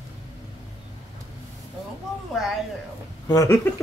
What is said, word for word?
Không phải